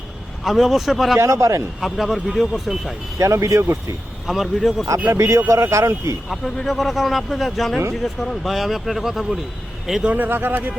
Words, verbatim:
আমি অবশ্যই পারি। কেন পারেন? আপনি আমার ভিডিও করছেন তাই। কেন ভিডিও করছি? আমার ভিডিও করছেন। আপনার ভিডিও করার কারণ কি? আপনার ভিডিও করার কারণ আপনি জানেন, জিজ্ঞেস করেন। ভাই আমি আপনার একটা কথা বলি, এই ধরনের রাগারাগি